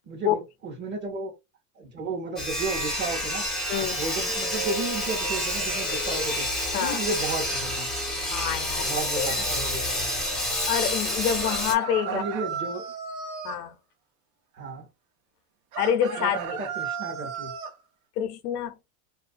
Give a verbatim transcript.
मुझे वो उसमें ना जब वो जब वो मतलब जब भी वो गुस्सा होते हैं ना, हुँ। वो जब मतलब जो भी उनके एपिसोड है ना जिसमें गुस्सा होते थे, तो हाँ। मुझे बहुत पसंद है। हाँ बहुत यार। मज़ा आता था वो देख के। और जब वहाँ पे और मुझे जो हाँ। हाँ। अरे जब एक गाना शादी था कृष्णा करके। कृष्णा